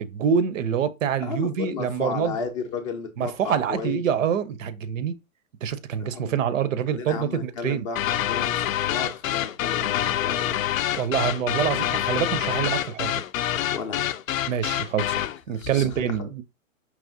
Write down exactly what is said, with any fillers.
الجون اللي هو بتاع اه اليوفي جون لما مرفوع على رونالدو عادي، الراجل مرفوع مترفع على عادي، ايه كويس. اه انت هتجنني؟ انت شفت كان جسمه فين على الارض؟ الراجل خلينا يا عم نطت نتكلم بقى مترين. عن ماتش اللاعب خلينا نتكلم عن ماتش اللاعب. والله والله العظيم خلي بالك، مش هحل معاك في الحوار ده. ولا ماشي خلاص، نتكلم تاني.